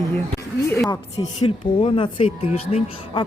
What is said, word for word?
І акції Сільпо на цей тиждень.